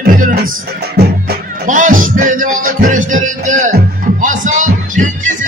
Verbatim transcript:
Baş pehlivanlık güreşlerinde Hasan Cengiz